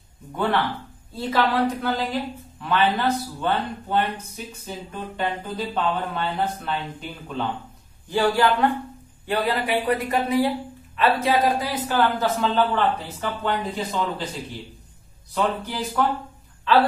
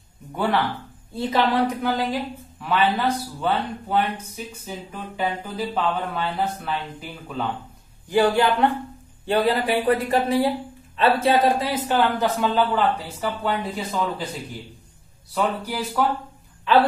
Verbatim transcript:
गुना ई का मान कितना लेंगे minus one point six into ten to the power minus nineteen coulomb. ये हो गया अपना, ये हो गया ना, कहीं कोई दिक्कत नहीं है। अब क्या करते हैं, इसका हम दशमलव उड़ाते हैं। इसका पॉइंट देखिए सॉल्व कैसे किए, सॉल्व किए इसको। अब